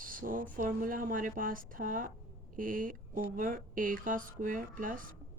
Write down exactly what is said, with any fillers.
so formula हमारे पास था ए over ए का स्क्वायर प्लस